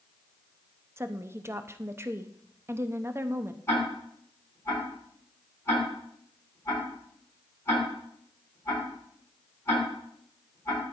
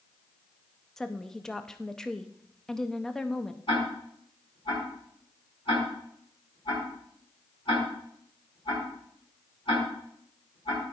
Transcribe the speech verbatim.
Suddenly he dropped from the tree, and in another moment